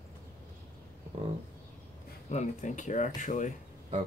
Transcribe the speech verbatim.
Well, let me think here, actually. Okay.